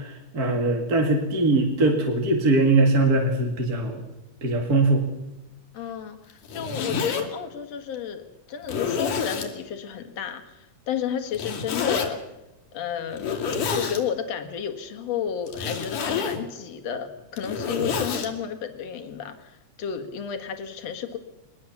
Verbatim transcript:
呃，但是地的土地资源应该相对还是比较比较丰富。嗯，就我觉得澳洲就是真的就说起来，它的确是很大，但是它其实真的，呃，就给我的感觉有时候还觉得还蛮挤的，可能是因为生活在墨尔本的原因吧，就因为它就是城市规